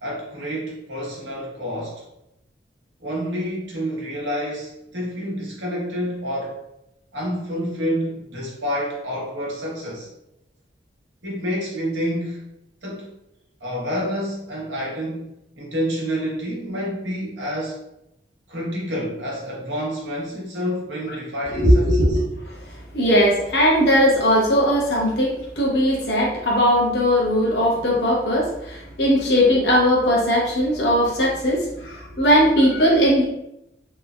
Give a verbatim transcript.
at great personal cost, only to realize they feel disconnected or unfulfilled despite outward success. It makes me think that awareness and ident- intentionality might be as critical as advancements itself when defining success. Yes, and there's also a something to be said about the role of the purpose in shaping our perceptions of success. When people